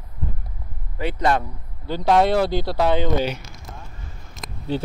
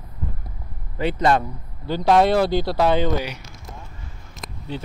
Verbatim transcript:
Wait lang. Doon tayo, dito tayo eh.